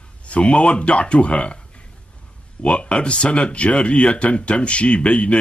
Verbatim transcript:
ثم ودعتها، وأرسلت جارية تمشي بين